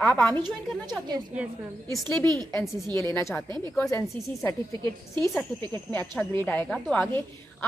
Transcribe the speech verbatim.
आप army join करना चाहते हैं? Yes ma'am. इसलिए भी एनसीसी ये लेना चाहते हैं because NCC certificate C certificate में अच्छा ग्रेड आएगा तो आगे